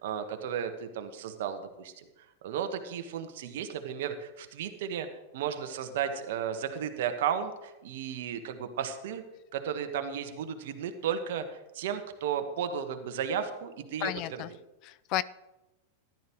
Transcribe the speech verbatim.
а, которое ты там создал, допустим. Но такие функции есть. Например, в "Твиттере" можно создать, э, закрытый аккаунт, и как бы посты, которые там есть, будут видны только тем, кто подал как бы заявку, и ты ее Понятно. подтвердил. По